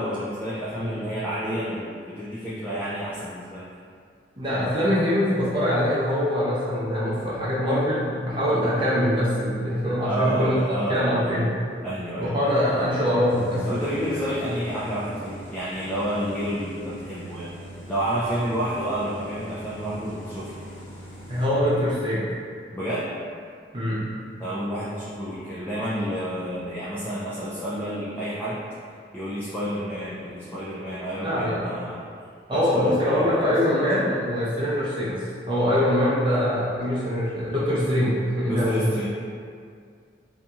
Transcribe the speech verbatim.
بالنسبه لك الافلام اللي هي العاديه بتدي فكره يعني احسن بالنسبه لك؟ لا، افلام الهيروز بتفرج عليها اللي هو مثلا لما في حاجات مارفل بحاول اكمل بس ال- عشان كل اه اه فيها مرتين، ايوه ايوه. بحاول امشي وراهم طب بس. انت مين بالنسبه لك كان ايه احلى واحد فيهم؟ يعني اللي هو الهيرو اللي انت بتحبه، لو عمل فيلم لوحده او لو بيعمل افلام لوحده تشوفه؟ هو انترستيلر. بجد؟ امم. ده اول واحد بشوفه بيقول كده دايما. ال- يعني مثلا اسال السؤال ده لاي حد يقول لي سبايدر مان، يقول لي سبايدر مان، ايرون لا مان، لا، ما حدش هو يقول لي ممكن اقول لك سبايدر ايرون مان وسترينجر سينجز. هو ايرون مان ده مين سترينجر دكتور سترينج مان. دكتور سترينج.